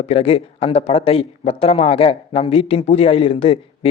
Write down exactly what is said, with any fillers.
பிறகு அந்த படத்தை பத்திரமாக நம் வீட்டின் பூஜை அறையிலிருந்து